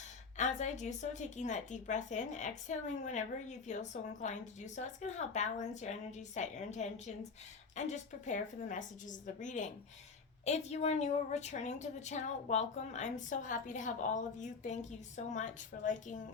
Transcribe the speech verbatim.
As I do so, taking that deep breath in, exhaling whenever you feel so inclined to do so. It's going to help balance your energy, set your intentions, and just prepare for the messages of the reading. If you are new or returning to the channel, welcome. I'm so happy to have all of you. Thank you so much for liking